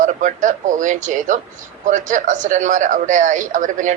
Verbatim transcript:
പുറപ്പെട്ട് പോവുകയും ചെയ്തു. കുറച്ച് അസുരന്മാർ അവിടെ ആയി. അവർ പിന്നീട്